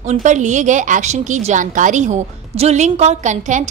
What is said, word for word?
उन पर लिए गए एक्शन की जानकारी हो जो लिंक और कंटेंट